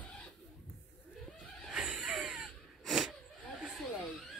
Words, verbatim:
That is so loud.